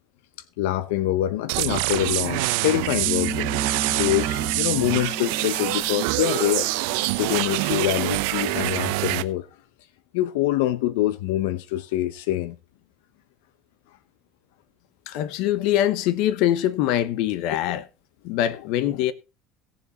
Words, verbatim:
laughing over nothing after a long, terrifying workday. Those, you know, moments feel special because they are rare. Beginning to value peace and laughter more. You hold on to those moments to stay sane. Absolutely, and city friendship might be rare, but when they